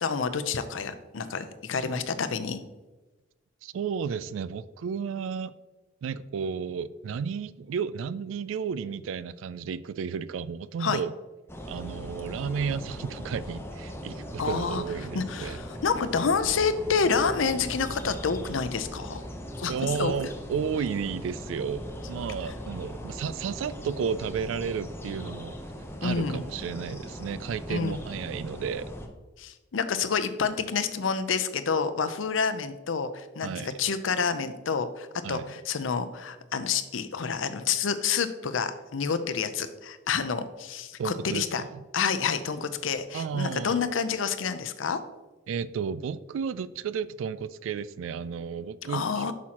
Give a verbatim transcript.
さんはどちらかや、なんか行かれました食べに？そうですね。僕は、何かこう、何料、何料理みたいな感じで行くというよりかは、もうほとんはい。ど、あの、ラーメン屋さんとかに行くことがあ多いですね。あ、な、なんか男性ってラーメン好きな方って多くないですか？いやー、そう。多いですよ。まあ、なんだろう。さ、ささっとこう食べられるっていうのもうあるかもん。しれないですね。回転もうん。早いので。なんかすごい一般的な質問ですけど、和風ラーメンと、なんですか、はい。中華ラーメンと、あと、はい。その、あの、しほら、あの、ス、スープが濁ってるやつ。あの、豚こってりした。骨ですか？はいはい、豚骨系。なんかどんなああ感じがお好きなんですか？えっと、僕はどっちかというと豚骨系ですね。あの、僕結あ